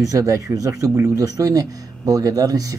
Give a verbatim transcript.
задачу, за что были удостоены благодарности